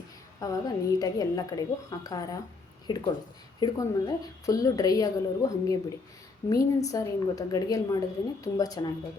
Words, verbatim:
ಆವಾಗ ನೀಟಾಗಿ ಎಲ್ಲ ಕಡೆಗೂ ಆ ಖಾರ ಹಿಡ್ಕೊಳ್ಳುತ್ತೆ. ಹಿಡ್ಕೊಂಡ್ಮೇಲೆ ಫುಲ್ಲು ಡ್ರೈ ಆಗೋವರೆಗೂ ಹಾಗೆ ಬಿಡಿ. ಮೀನಿನ ಸಾರು ಏನು ಗೊತ್ತಾ, ಗಡಿಗೆಯಲ್ಲಿ ಮಾಡಿದ್ರೇ ತುಂಬ ಚೆನ್ನಾಗಿರೋದು.